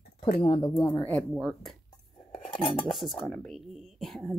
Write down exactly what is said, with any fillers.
putting on the warmer at work. And this is going to be